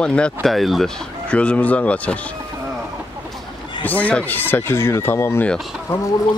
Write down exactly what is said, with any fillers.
Net değildir. Gözümüzden kaçar. sekiz günü tamamlayaq. Tamam,